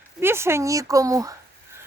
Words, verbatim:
Більше нікому.